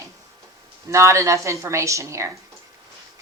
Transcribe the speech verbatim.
Not enough information here.